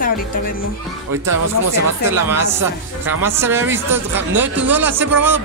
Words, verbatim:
Ahorita vemos. Ahorita vemos cómo, cómo se, se bate la masa. masa. Jamás se había visto. No, tú no las he probado.